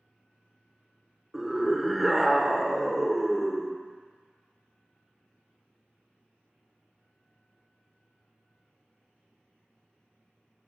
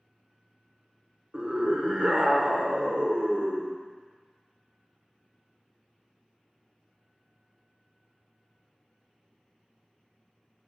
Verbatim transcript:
(no speech)